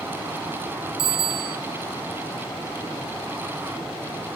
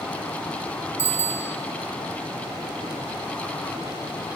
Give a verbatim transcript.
(no speech)